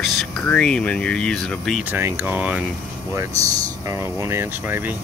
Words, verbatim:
Screaming you're using a B tank on what's, I don't know, one inch maybe.